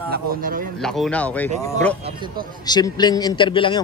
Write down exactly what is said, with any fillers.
Lacuna raw yan. Lacuna, okay. Bro, simpleng interview lang yun.